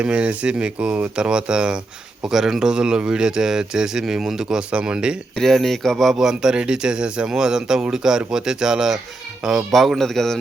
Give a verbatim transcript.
అనేసి మీకు తర్వాత ఒక రెండు రోజుల్లో వీడియో చేసి మీ ముందుకు వస్తామండి. బిర్యానీ కబాబు అంతా రెడీ చేసేసాము. అదంతా ఉడికారిపోతే చాలా బాగుండదు కదండి.